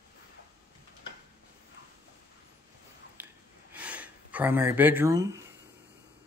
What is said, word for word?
Primary bedroom.